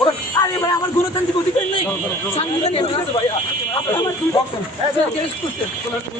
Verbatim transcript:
আরে ভাই আমার গণতান্ত্রিক অধিকার নেই, সাংবিধানিক অধিকার ভাই আমার দুই